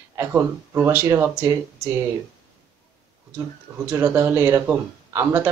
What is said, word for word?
এখন প্রবাসীরা ভাবছে যে হুজুর হুজুররা তাহলে এরকম, আমরা